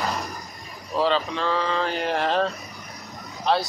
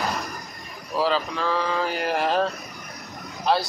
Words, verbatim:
और अपना ये है आइस